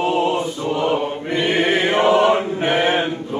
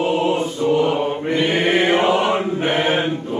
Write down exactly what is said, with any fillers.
Suomi onnen